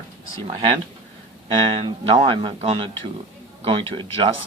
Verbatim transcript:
See my hand, and now I'm gonna to going to adjust